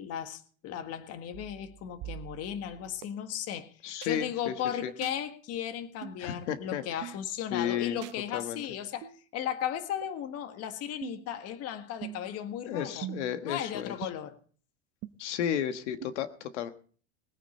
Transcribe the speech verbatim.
las, la Blancanieves es como que morena, algo así, no sé. Yo Sí, digo, sí, sí, ¿por sí. qué quieren cambiar lo que ha funcionado y Sí, lo que es así? totalmente. O sea, en la cabeza de uno, la sirenita es blanca de cabello muy Es, rojo, eh, no es de eso otro es. color. Sí, sí, tota- total.